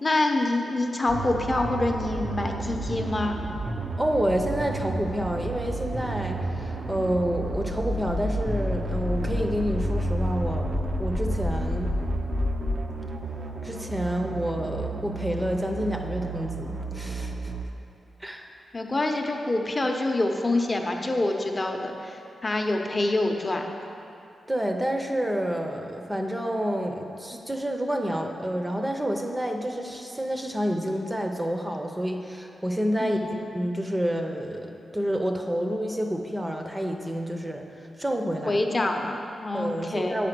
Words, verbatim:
那你你炒股票或者你买基金吗？哦，我现在炒股票，因为现在，呃，我炒股票，但是，嗯、呃，我可以跟你说实话，我我之前之前我我赔了将近两个月的工资。没关系，这股票就有风险嘛，这我知道的，它有赔也有赚。对，但是反正就是如果你要呃，然后但是我现在就是现在市场已经在走好，所以我现在已经嗯就是就是我投入一些股票，然后它已经就是挣回来了。回涨了呃，现在我。，OK。